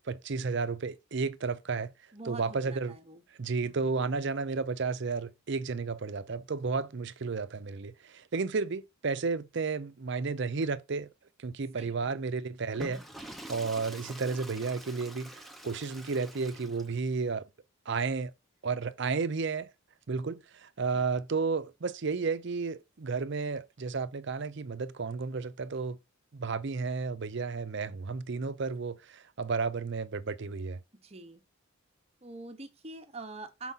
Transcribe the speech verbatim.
पच्चीस हज़ार रुपए एक तरफ का है, तो बहुत हो वापस अगर जाता है वो। जी, तो आना-जाना मेरा पचास हज़ार एक जने का पड़ जाता है, अब तो बहुत मुश्किल हो जाता है मेरे लिए। लेकिन फिर भी पैसे उतने मायने नहीं रखते क्योंकि सही परिवार मेरे लिए पहले है और इसी तरह से भैया के लिए भी कोशिश उनकी रहती है कि वो भी अ, आएँ और आए भी हैं, बिल्कुल। अ, तो बस यही है कि घर में जैसा आपने कहा ना कि मदद कौन-कौन कर सकता है, तो भाभी हैं, भैया हैं, मैं हूँ, हम तीनों पर वो अ, बराबर में ब बँटी हुई है। जी। तो देखिए अ, आप